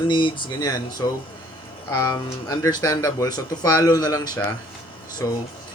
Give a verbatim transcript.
needs, ganyan. So, um, understandable. So, to follow na lang siya. So,